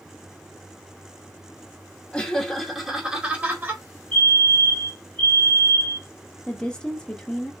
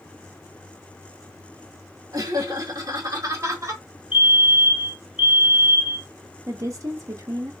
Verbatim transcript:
The distance between